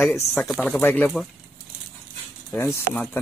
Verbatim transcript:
తలక పైకి లేపు ఫ్రెండ్స్ మొత్తం